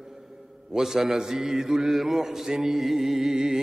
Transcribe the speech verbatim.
وسنزيد المحسنين.